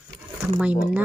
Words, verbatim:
ทำไมมันน่า